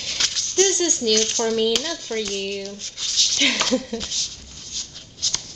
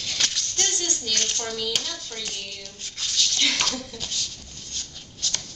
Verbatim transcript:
This is new for me, not for you.